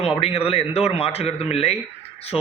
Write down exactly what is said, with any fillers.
அப்படிங்கிறதுல எந்த ஒரு மாற்று கருத்தும் இல்லை. ஸோ